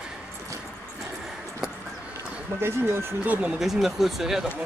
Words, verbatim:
В магазине очень удобно, магазин находится рядом.